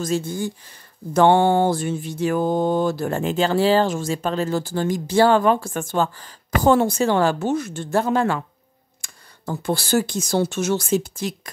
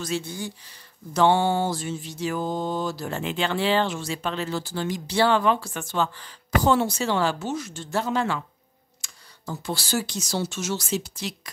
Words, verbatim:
Je vous ai dit dans une vidéo de l'année dernière, je vous ai parlé de l'autonomie bien avant que ça soit prononcé dans la bouche de Darmanin. Donc pour ceux qui sont toujours sceptiques